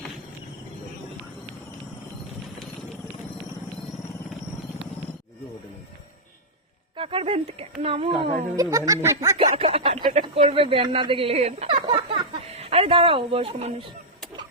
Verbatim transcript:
কাকার ভ্যান থেকে নামো, কাকা করবে ভ্যান না দেখলে। আরে দাঁড়াও, বয়স্ক মানুষ।